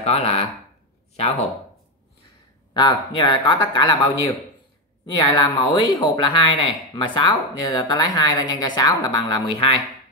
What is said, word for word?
có là sáu hộp. Rồi như vậy có tất cả là bao nhiêu? Như vậy là mỗi hộp là hai này, mà sáu, như là ta lấy hai ta nhân cho sáu là bằng là mười hai.